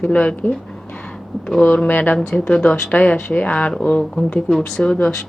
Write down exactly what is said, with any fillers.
ছিল আর কি। তো ওর ম্যাডাম যেহেতু দশটায় আসে আর ও ঘুম থেকে উঠছেও দশটা